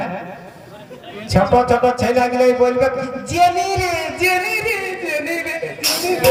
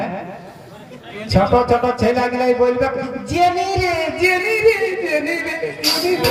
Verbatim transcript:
ছোট ছোট ছেলে গিয়ে বলবে জেনি রে জেনি রে জেনি রে।